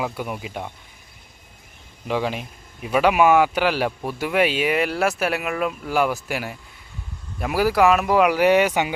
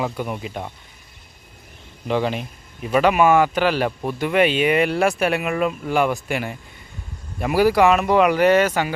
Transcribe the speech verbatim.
ഒക്കെ നോക്കിയിട്ടാ നോക്കണേ. ഇവിടെ മാത്രമല്ല, പൊതുവെ എല്ലാ സ്ഥലങ്ങളിലും ഉള്ള അവസ്ഥയാണ്. നമുക്കിത് കാണുമ്പോൾ വളരെ സങ്കടം